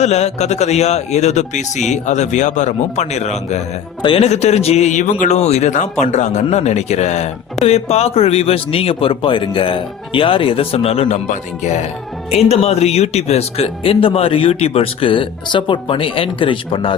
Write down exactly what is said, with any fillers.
அதுல கதை கதையா ஏதோ பேசி அதை வியாபாரமும் பண்ணிடுறாங்க. எனக்கு தெரிஞ்சு இவங்களும் இதைதான் பண்றாங்கன்னு நான் நினைக்கிறேன். பாக்குற வியூவர்ஸ் நீங்க பொறுப்பா இருங்க, யார் எதை சொன்னாலும் நம்பாதீங்க. இந்த மாதிரி யூடியூபர்ஸ்க்கு இந்த மாதிரி யூடியூபர்ஸ்க்கு சப்போர்ட் பண்ணி என்கரேஜ் பண்ணாதீங்க.